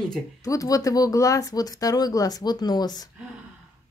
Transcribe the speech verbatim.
Тут вот его глаз, вот второй глаз, вот нос.